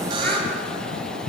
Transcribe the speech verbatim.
(no speech)